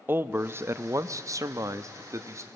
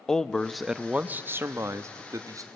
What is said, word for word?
Olbers at once surmised that these